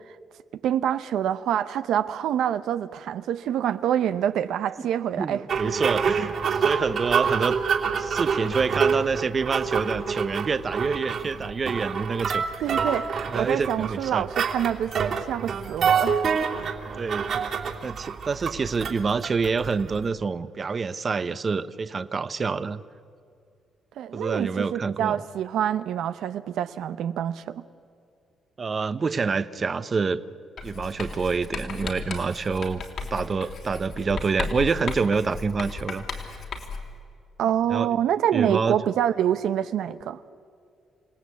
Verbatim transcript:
乒乓球的话，它只要碰到了桌子弹出去，不管多远你都得把它接回来。没错，所以很多很多视频就会看到那些乒乓球的球员越打越远，越打越远的那个球。对对对，我在小红书老是看到这些，吓死我了。对，但其但是其实羽毛球也有很多那种表演赛，也是非常搞笑的。对，不知道有没有看过？你比较喜欢羽毛球还是比较喜欢乒乓球？呃，目前来讲是羽毛球多一点，因为羽毛球打多打的比较多一点。我已经很久没有打乒乓球了。哦，那在美国比较流行的是哪一个？